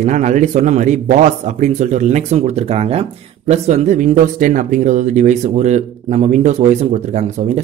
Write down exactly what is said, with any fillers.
நான் ஆல்ரெடி சொன்ன மாதிரி பாஸ் அப்படின்னு சொல்லிட்டு ஒரு லினக்ஸும் கொடுத்துருக்காங்க, ப்ளஸ் வந்து விண்டோஸ் டென் அப்படிங்கிற ஒரு டிவைஸ் ஒரு நம்ம விண்டோஸ் ஓஎஸும் கொடுத்துருக்காங்க. So Windows